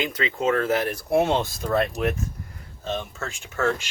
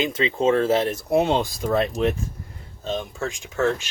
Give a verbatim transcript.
Eight and three quarter, that is almost the right width, um, perch to perch.